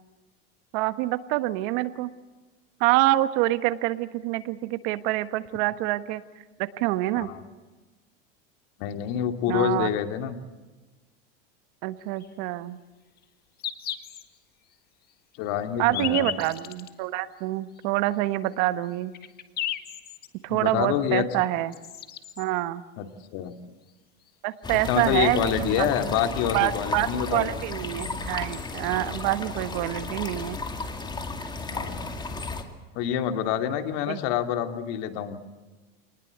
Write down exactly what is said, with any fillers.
काफी लगता तो नहीं है मेरे को। हाँ, वो चोरी कर करके किसी न किसी के पेपर वेपर चुरा चुरा के रखे होंगे ना। हाँ। नहीं नहीं, वो पूर्वज दे गए हाँ। थे ना। अच्छा अच्छा। चुराएंगे हाँ, क्यों तो ये यार। बता दूंगी थोड़ा सा। थोड़ा सा ये बता दूंगी। थोड़ा बता बहुत दोगी, पैसा अच्छा। है। हाँ। अच्छा। बस अच्छा पैसा मतलब है, ये क्वालिटी लेकिन है, बाकी बाकी और कोई बा, क्वालिटी नहीं बाकी बता रहे। क्वालिटी नहीं है। नहीं, हाँ, बाकी कोई क्वालिटी नहीं है। और ये मत बता देना कि मैं ना एक शराब वराब भी पी लेता हूँ।